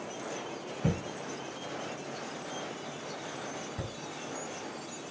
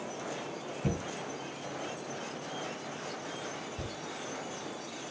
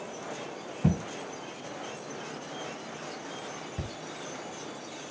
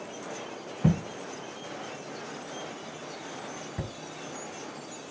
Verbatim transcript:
(no speech)